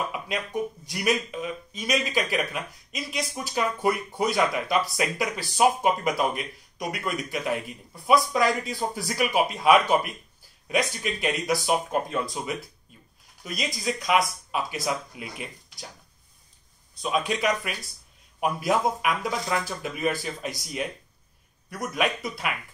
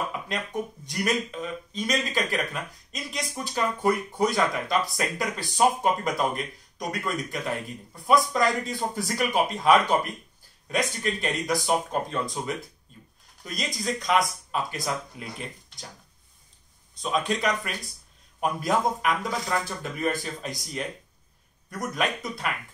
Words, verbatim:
अपने आप को जीमेल ईमेल भी करके रखना। इन केस कुछ का खोई खोई जाता है तो आप सेंटर पे सॉफ्ट कॉपी बताओगे तो भी कोई दिक्कत आएगी नहीं। First priority is for physical copy, hard copy, rest you can carry the soft copy also with you. तो ये चीजें खास आपके साथ लेके जाना। सो so, आखिरकार friends, on behalf of Ahmedabad branch of W R C F I C I, we would like to thank